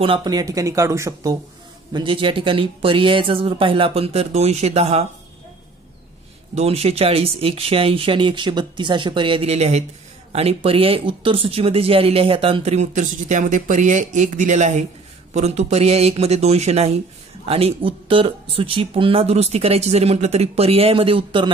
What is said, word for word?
पण आपण या ठिकाणी काढू शकतो. म्हणजेच या ठिकाणी पर्यायाचा जर पाहिला आपण तर दोनशे दहा, दोनशे चाळीस, एकशे ऐंशी आणि एकशे बत्तीस असे पर्याय दिलेले आहेत. आणि पर्याय उत्तर सूचीमध्ये जे आलेले आहे आता अंतरिम उत्तर सूची त्यामध्ये पर्याय एक दिलेला आहे, परंतु पर्याय एक मध्ये दोनशे नाही. आणि उत्तर सूची पुन्हा दुरुस्ती करायची जरी म्हटलं तरी पर्यायामध्ये उत्तर नाही.